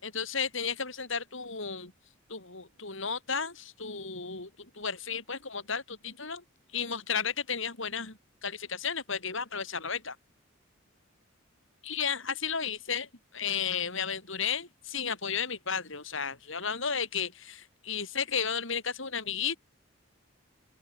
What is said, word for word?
Entonces tenías que presentar tu, tu, tu notas, tu, tu, tu perfil, pues como tal, tu título, y mostrarle que tenías buenas calificaciones, pues que ibas a aprovechar la beca. Y a- así lo hice, eh, me aventuré sin apoyo de mis padres, o sea, estoy hablando de que hice que iba a dormir en casa de una amiguita